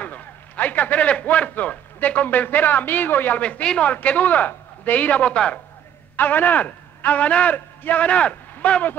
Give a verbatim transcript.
Hay que hacer el esfuerzo de convencer al amigo y al vecino, al que duda, de ir a votar. A ganar, a ganar y a ganar. ¡Vamos!